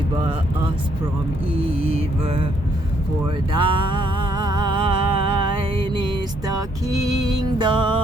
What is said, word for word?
us from evil, for thine is the kingdom.